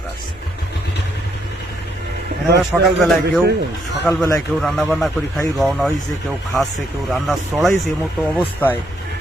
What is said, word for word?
সকালবেলায় কেউ সকালবেলায় কেউ রান্না বান্না করে খাই রওনা হয়েছে, কেউ খাচ্ছে, কেউ রান্না চড়াইছে। এমতো অবস্থায়